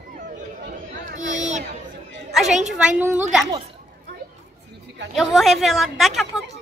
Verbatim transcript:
E a gente vai num lugar. Eu vou revelar daqui a pouquinho.